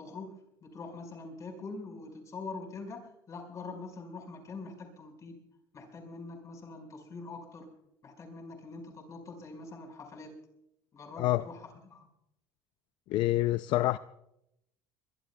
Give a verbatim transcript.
تخرج بتروح مثلا تاكل وتتصور وترجع، لا جرب مثلا نروح مكان محتاج تنطيط، محتاج منك مثلا تصوير اكتر، محتاج منك ان انت تتنطط زي مثلا الحفلات. جربت اه تروح حفلات؟ إيه الصراحة